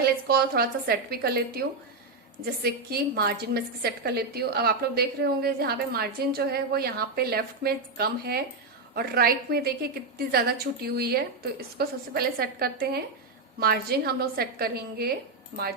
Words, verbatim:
पहले इसको थोड़ा सा सेट भी कर लेती हूँ, जैसे कि मार्जिन में इसकी सेट कर लेती हूँ। अब आप लोग देख रहे होंगे जहाँ पे मार्जिन जो है वो यहाँ पे लेफ्ट में कम है और राइट में देखिए कितनी ज्यादा छुटी हुई है। तो इसको सबसे पहले सेट करते हैं। मार्जिन हम लोग सेट करेंगे, मार्जिन